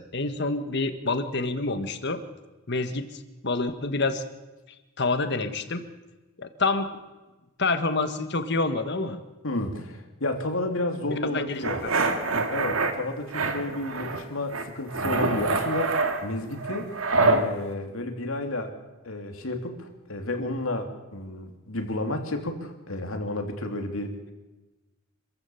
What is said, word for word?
En son bir balık deneyimim olmuştu. Mezgit balığını biraz tavada denemiştim. Ya, tam performansı çok iyi olmadı ama Hmm. Ya tavada biraz zor birazdan olabiliyor. geleceğim. Evet, tavada çünkü böyle bir yapışma sıkıntısı olabiliyor. Aslında mezgiti e, böyle birayla e, şey yapıp e, ve onunla m, bir bulamaç yapıp e, hani ona bir tür böyle bir